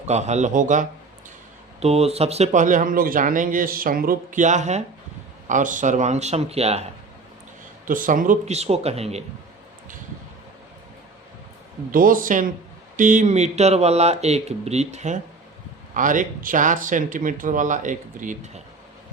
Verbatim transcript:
का हल होगा। तो सबसे पहले हम लोग जानेंगे समरूप क्या है और सर्वांशम क्या है। तो समरूप किसको कहेंगे? दो सेंटीमीटर वाला एक वृत्त है और एक चार सेंटीमीटर वाला एक वृत्त है।